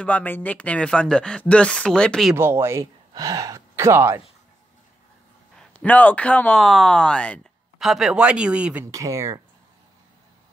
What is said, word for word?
about my nickname if I'm the, the Slippy Boy. God. No, come on. Puppet, why do you even care?